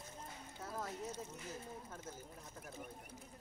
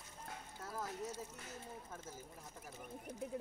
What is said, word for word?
तार ये देखिए मु छाड़ देली मु हाथ काट दो।